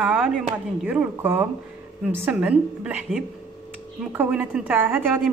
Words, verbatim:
اليوم غادي نديرو لكم مسمن بالحليب. المكونات نتاع هذه غادي